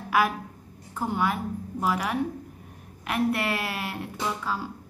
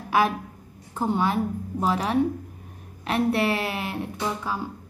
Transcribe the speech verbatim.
add command button, and then it will come